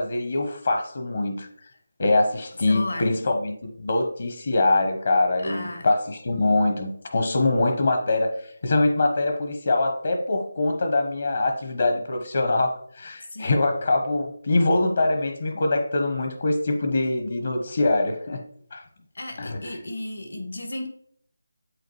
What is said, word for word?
fazer e eu faço muito é assistir Celular. principalmente noticiário, cara. Eu Ah, assisto muito, consumo muito matéria, principalmente matéria policial, até por conta da minha atividade profissional. Eu sim. acabo involuntariamente me conectando muito com esse tipo de, de noticiário. É, e, e- e- e dizem